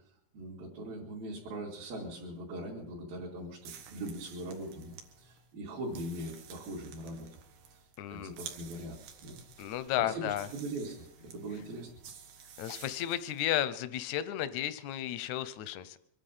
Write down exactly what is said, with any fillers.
м, которые умеют справляться сами с возгоранием благодаря тому, что любят свою работу, да, и хобби имеют похожие на работу, как М, запасной вариант. Да. Ну да, Спасибо, что да. поделился. Это было интересно. Э, Спасибо тебе за беседу. Надеюсь, мы еще услышимся.